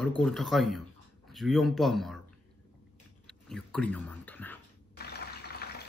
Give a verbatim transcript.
アルコール高いんや。じゅうよんパーセント もある。ゆっくり飲まんとな。